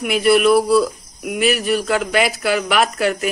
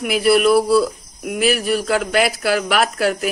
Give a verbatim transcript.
में जो लोग मिलजुल कर बैठकर बात करते हैं